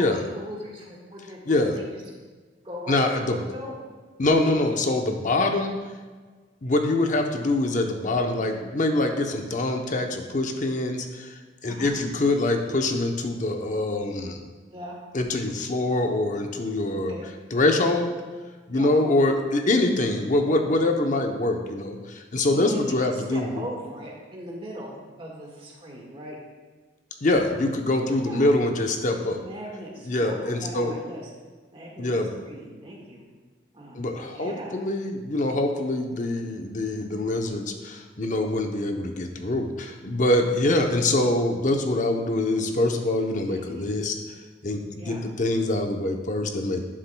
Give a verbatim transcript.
Yeah. Yeah. Now at the no, no, no. So the bottom, what you would have to do is at the bottom, like maybe like get some thumbtacks or push pins, and if you could, like push them into the um into your floor or into your threshold, you know, or anything, what, what whatever might work, you know. And so that's what you have to do. Yeah, you could go through the middle and just step up. Yeah, and so yeah, but hopefully, you know, hopefully the the the lizards, you know, wouldn't be able to get through. But yeah, and so that's what I would do is first of all, you know, make a list and get the things out of the way first that make